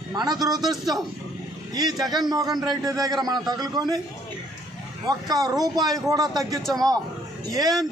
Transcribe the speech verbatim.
మన దురదృష్టం ఈ జగన్మోహన్ రెడ్డి దగ్గర మనం తగులుకొని ఒక్క రూపాయి కూడా తగ్గించము. ఏం